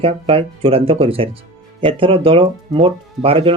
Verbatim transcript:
ପ୍ରାୟ ଚୂଡ଼ାନ୍ତ କରିସାରିଛି। ଏଥର ଦଳ ମୋଟ ବାର ଜଣ